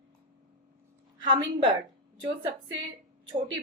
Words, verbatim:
humming bird जो सबसे छोटी